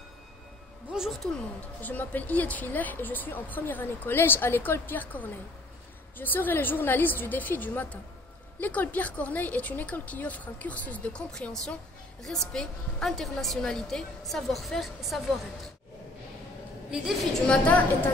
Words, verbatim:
Bonjour tout le monde, je m'appelle Iyad Filah et je suis en première année collège à l'école Pierre Corneille. Je serai le journaliste du défi du matin. L'école Pierre Corneille est une école qui offre un cursus de compréhension, respect, internationalité, savoir-faire et savoir-être. Les défis du matin est un